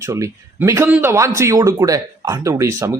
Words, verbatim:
சொல்லி மிகுந்த வாஞ்சையோடு கூட ஆண்டவருடைய சமூக